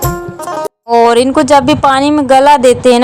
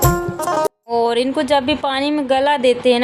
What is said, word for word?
और इनको जब भी पानी में गला देते हैं